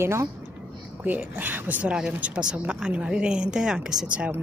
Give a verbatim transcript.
No? Qui a questo orario non c'è passo anima vivente, anche se c'è un